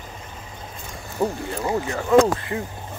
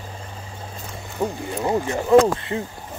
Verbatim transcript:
Oh yeah, oh yeah, oh shoot.